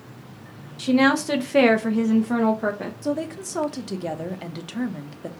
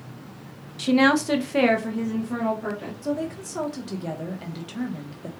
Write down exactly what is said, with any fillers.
She now stood fair for his infernal purpose. So they consulted together and determined that